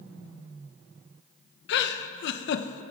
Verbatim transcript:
(no speech)